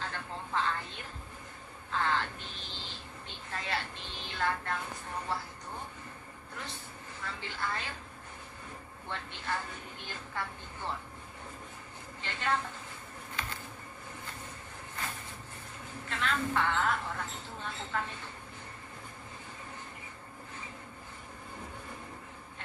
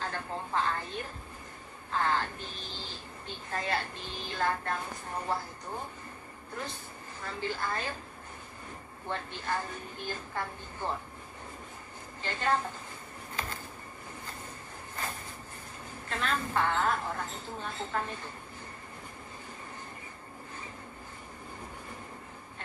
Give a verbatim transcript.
ada pompa air uh, di di kayak di ladang sawah itu, terus ngambil air buat dialirkan di got. Kira-kira apa tuh? Kenapa orang itu melakukan itu?